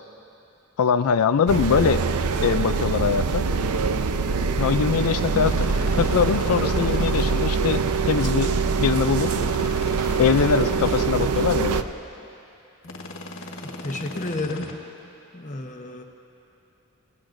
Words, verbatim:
falan, hani anladın mı? Böyle e, bakıyorlar hayata. Ya o yirmi yedi yaşına kadar takılalım. Sonrasında yirmi yedi yaşında işte temiz bir birini bulup evleniriz kafasına bakıyorlar ya. Teşekkür ederim.